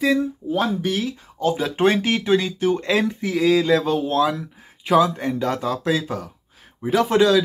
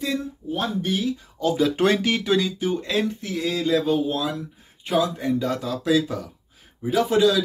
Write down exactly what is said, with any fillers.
Question one B of the twenty twenty-two N C A Level one Chant and Data paper. Without further ado,